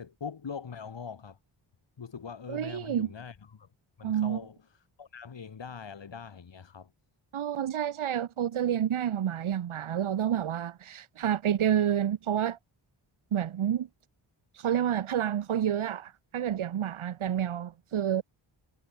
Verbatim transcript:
เสร็จปุ๊บโรคแมวงอกครับรู้สึกว่าเออเฮ้ยแมวมันอยู่ง่ายเนอะแบบมัอ๋นเข้าอห้องน้ำเองได้อะไรได้อย่างเงี้ยครับเออใช่ๆเขาจะเลี้ยงง่ายกว่าหมาอย่างหมาเราต้องแบบว่าพาไปเดินเพราะว่าเหมือนเขาเรียกว่าอะไรพลังเขาเยอะอะถ้าเกิดเลี้ยงหมาแต่แมวคือ